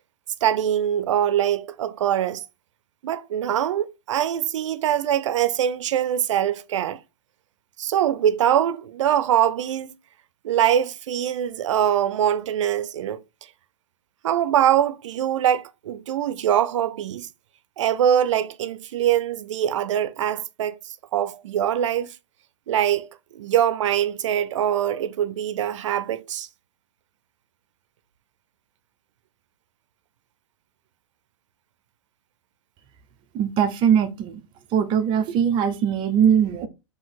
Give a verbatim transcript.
studying or like a chorus. But now I see it as like essential self care. So without the hobbies, life feels uh, monotonous, you know. How about you? Like, do your hobbies ever like influence the other aspects of your life, like your mindset, or it would be the habits? Definitely. Photography has made me more